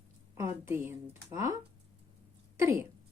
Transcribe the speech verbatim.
Один, два, три.